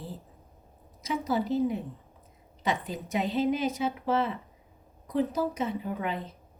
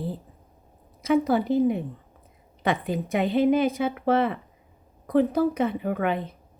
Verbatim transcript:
ขั้นตอนที่หนึ่งตัดสินใจให้แน่ชัดว่าคุณต้องการอะไร